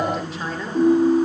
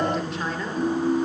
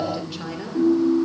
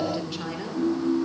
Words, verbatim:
in China